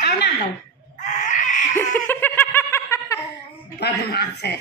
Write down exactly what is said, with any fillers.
เอาหน้าลงปลาหมาแซ่